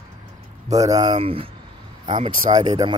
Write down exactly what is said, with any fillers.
But um, I'm excited. I'm